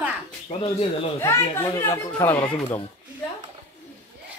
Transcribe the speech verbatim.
কত দিয়ে দিল খারাপ আছে বুঝাম